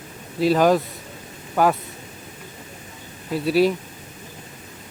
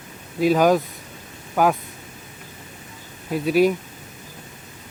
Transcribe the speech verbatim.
জিলহজ পাঁচ হিজরি